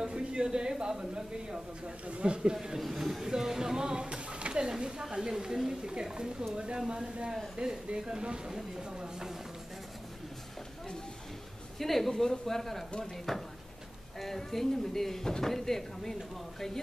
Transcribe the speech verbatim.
Hier đây bà vẫn nói bây giờ còn còn còn so nó mòแต่ละมิตรขันเลี้ยงขึ้นมิตรแก่ขึ้นโคได้มาได้เด็กเด็กกันร้องสองเด็กเขาวางมาได้ที่ไหนบุกบุกคุยกันอะไรก็ได้มาเออที่นี่มันเด็กไม่ได้ขมิ้นอ๋อใคร